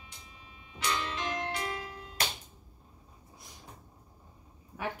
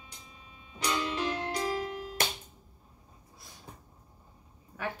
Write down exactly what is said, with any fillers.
I